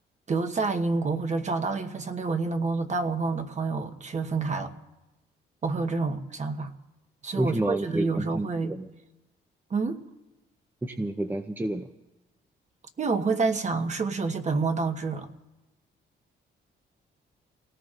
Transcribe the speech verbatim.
留在英国，或者找到了一份相对稳定的工作，但我和我的朋友却分开了，我会有这种想法，所以我就会为什么觉得有时你会担候会，心这个呢？嗯，为什么你会担心这个呢？因为我会在想，是不是有些本末倒置了。